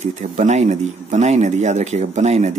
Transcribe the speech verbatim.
थे बनाई नदी, बनाई नदी याद रखिएगा, बनाई नदी।